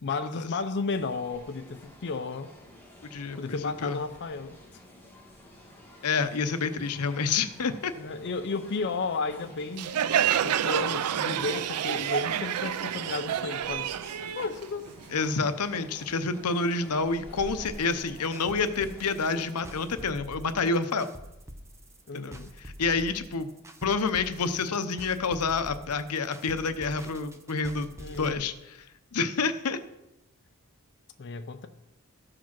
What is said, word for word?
Males dos males o menor, podia ter sido pior. Podia, podia ter matado o Rafael. É, ia ser bem triste, realmente. E, e o pior, ainda bem, porque ele não tinha oportunidade. Exatamente, se tivesse feito o plano original e com e assim, eu não ia ter piedade de matar, eu não ia ter pena, eu mataria o Rafael. Entendeu? Uhum. E aí, tipo, provavelmente você sozinho ia causar a, a, a perda da guerra pro, pro reino do, do Oeste. Aí acontece.